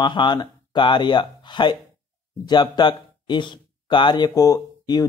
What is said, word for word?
महान कार्य है। जब तक इस कार्य को